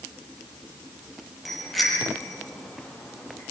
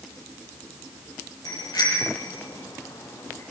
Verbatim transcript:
(no speech)